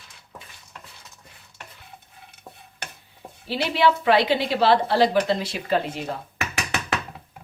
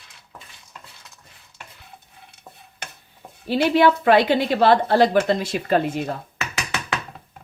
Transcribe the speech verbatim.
इन्हें भी आप फ्राई करने के बाद अलग बर्तन में शिफ्ट कर लीजिएगा।